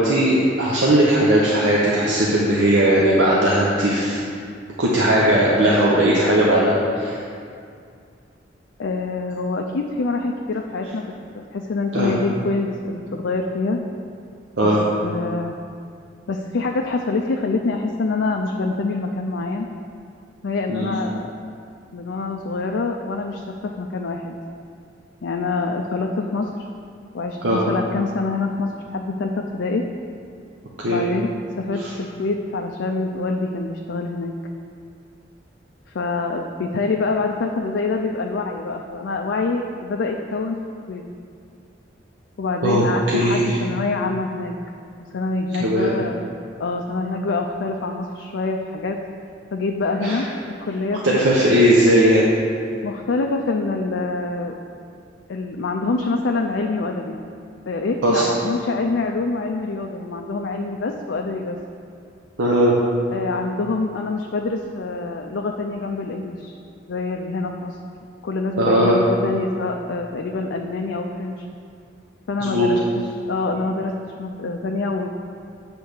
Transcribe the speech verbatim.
دلوقتي حصل لِك حاجات في حياتِك حسّيتِ إن هي يعني بعدها أنتِ ف كنتِ حاجة قبلها وبقيتِ حاجة بعدها؟ آآ هو أكيد في مراحل كتيرة في حياتنا بت بتحس إن أنت هي دي الpoint اللي بتتغيّر فيها، آه. بس بس في حاجات حصلت لي خلّتني أحس إن أنا مش بانتمي لمكان معيّن، وهي إن إمم. أنا من وأنا صغيرة وأنا مش ثابتة في مكان واحد، يعني أنا اتولدت في مصر وعِشت آه. مثلًا كام سَنة هنا في مصر لحد تالتة ابتدائي، أوكي. وبعدين سافرت الكويت علشان والدي كان بيشتغل هناك. فبيتهيأ لي بقى بعد تالتة ابتدائي ده بيبقى الوعي بقى، فأنا وعيي بدأ يتكوّن في الكويت، وبعدين قعدت لحد أوكي. ثانوية عامة هناك، ثانوي هناك تمام. بقى آه، ثانوي هناك بقى مختلف عن مصر شوية في حاجات، فجيت بقى هنا الكلية مختلفة كنت في إيه إزاي يعني؟ مختلفة في إن ال ال ما عندهمش مثلًا علمي وأدبي، آآ إيه؟ لأ ما أصلًا. عندهمش علمي علوم وعلمي رياضة، هم عندهم علمي بس وأدبي بس. آه. آآ عندهم أنا مش بادرس لغة تانية جنب الEnglish زي اللي هنا في مصر، كل الناس بتدرس لغة آه. تانية سواء تقريبًا ألماني أو French، فأنا ما مضبوط. درستش آه، أنا ما درستش م تانية و